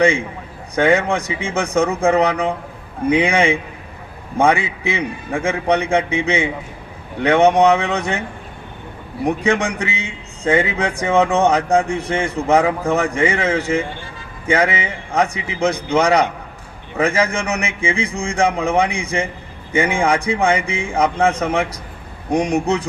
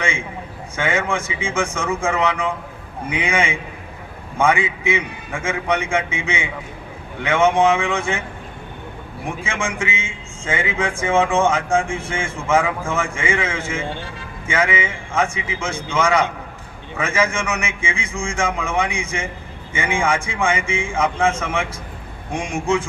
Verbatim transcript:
શહેરમાં city bus શરૂ કરવાનો નિર્ણય મારી ટીમ નગરપાલિકા ટીમે લેવામાં આવેલો છે। મુખ્યમંત્રી શહેરી બસ સેવાનો આજના દિવસે શુભારંભ થવા જઈ રહ્યો છે, ત્યારે આ સિટી બસ દ્વારા પ્રજાજનોને કેવી સુવિધા મળવાની છે તેની આછી માહિતી આપના સમક્ષ હું મૂકું છું।